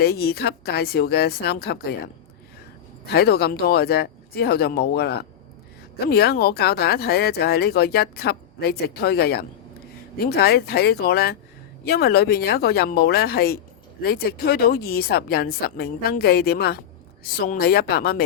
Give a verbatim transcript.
你二級介紹嘅三級嘅人睇到咁多嘅啫，之後就冇噶啦。咁而家我教大家睇咧，就係呢個一級你直推嘅人。點解睇呢個呢？因為裏邊有一個任務呢，係你直推到二十人實名登記，點啊？送你一百蚊美